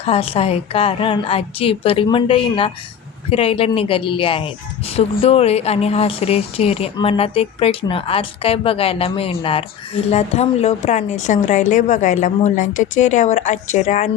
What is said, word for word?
खास आहे, कारण आजी परिमंडळींना फिरायला निघालेली आहेत. उत्सुक डोळे आणि हासरे चेहरे. मनात एक प्रश्न, आज काय बघायला मिळणार? पहिला थांबलो प्राणी संग्रहालय बघायला. मुलांच्या चेहऱ्यावर आश्चर्य आणि